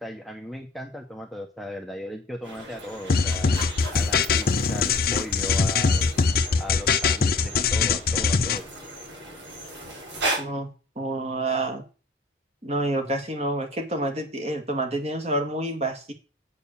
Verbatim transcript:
sea, yo- a mí me encanta el tomate, o sea, de verdad, yo le echo tomate a todo, o sea, a la pizza, al pollo, a, a los sándwiches, a todo, a todo, a todo. No, joda. No, yo casi no. Es que el tomate, ti- el tomate tiene un sabor muy invasivo.